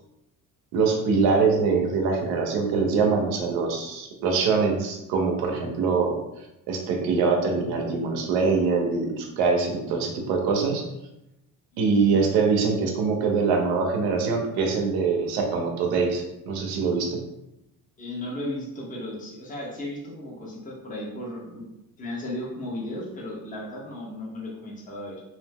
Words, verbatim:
los pilares de, de la generación que les llaman, o sea, los, los shonens, como por ejemplo, este que ya va a terminar Demon Slayer, Jujutsu Kaisen y todo ese tipo de cosas. Y este dicen que es como que de la nueva generación, que es el de Sakamoto Days. No sé si lo viste. Eh, no lo he visto, pero sí, o sea, sí he visto como cositas por ahí por que me han salido como videos, pero la verdad no, no me lo he comenzado a ver.